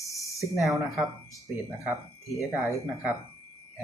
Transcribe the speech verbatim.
Signal นะครับ Speed นะครับ ที เอ็กซ์ อาร์ เอ็กซ์ นะครับ